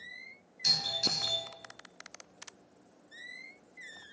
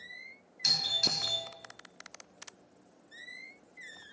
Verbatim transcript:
(no speech)